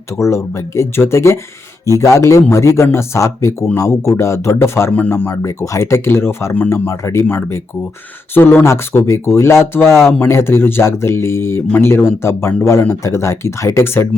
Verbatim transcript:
ತಗೊಳ್ಳೋರ ಬಗ್ಗೆ. ಜೊತೆಗೆ ಈಗಾಗಲೇ ಮರಿಗಳನ್ನ ಸಾಕಬೇಕು, ನಾವು ಕೂಡ ದೊಡ್ಡ ಫಾರ್ಮನ್ನು ಮಾಡಬೇಕು, ಹೈಟೆಕ್ಕಲ್ಲಿರೋ ಫಾರ್ಮನ್ನು ಮಾಡಿ ರೆಡಿ ಮಾಡಬೇಕು, ಸೊ ಲೋನ್ ಹಾಕ್ಸ್ಕೋಬೇಕು, ಇಲ್ಲ ಅಥವಾ ಮನೆ ಹತ್ರ ಇರೋ ಜಾಗದಲ್ಲಿ ಮನೇಲಿರುವಂಥ ಬಂಡವಾಳನ ತೆಗೆದು ಹಾಕಿ ಹೈಟೆಕ್ ಸೆಡ್